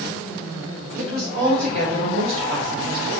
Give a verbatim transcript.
It was altogether most fascinating.